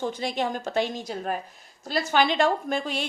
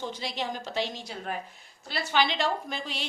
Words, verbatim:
सोच रहे हैं कि हमें पता ही नहीं चल रहा है। तो लेट्स फाइंड इट आउट। मेरे को यही